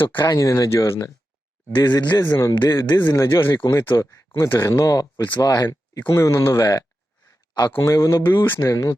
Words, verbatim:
то крайне ненадежно. Дизель дизелем, дизель надіжний, коли то, коли то Renault, Volkswagen і коли воно нове. А коли воно беушне, ну